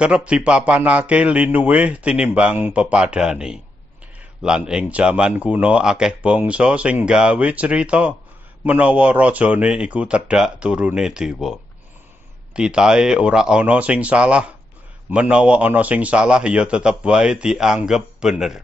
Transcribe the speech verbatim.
kerep dipapanake linuwih tinimbang pepadane. Lan ing jaman kuno akeh bangsa sing gawe cerita menawa rajane iku tedhak turune dewa. Titahe ora ana sing salah, menawa ana sing salah ya tetep wae dianggep bener.